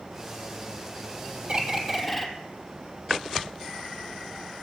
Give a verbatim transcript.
(no speech)